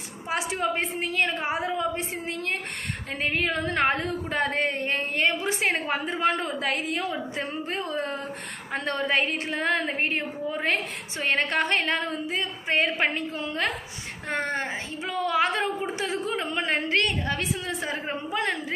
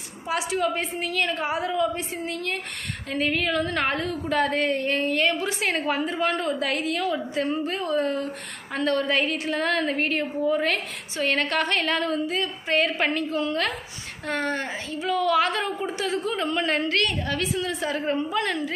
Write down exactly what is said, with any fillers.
பாசிட்டிவாக பேசியிருந்தீங்க, எனக்கு ஆதரவாக பேசியிருந்தீங்க. இந்த வீடியோவில் வந்து நான் அழுகக்கூடாது, என் என் புருஷன் எனக்கு வந்துடுவான்ற ஒரு தைரியம், ஒரு தெம்பு, அந்த ஒரு தைரியத்தில் தான் இந்த வீடியோ போடுறேன். ஸோ எனக்காக எல்லோரும் வந்து ப்ரேயர் பண்ணிக்கோங்க. இவ்வளோ ஆதரவு கொடுத்ததுக்கும் ரொம்ப நன்றி. ரவிச்சந்திரன் சாருக்கு ரொம்ப நன்றி.